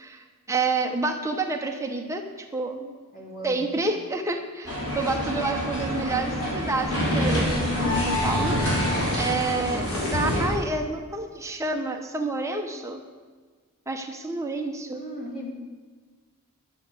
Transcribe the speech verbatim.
É, Ubatuba é minha preferida, tipo, Eu amo. sempre. Ubatuba eu acho uma das melhores cidades que tem em São Paulo. É, da, ai, é, no- como que chama? São Lourenço? Acho que é São Lourenço. Hum.